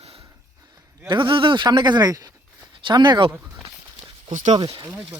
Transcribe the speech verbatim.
দেখো তো দেখো সামনে গেছে নাকি, সামনে গাও খুঁজতে হবে।